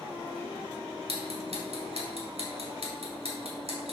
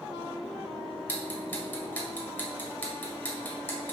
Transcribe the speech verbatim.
(no speech)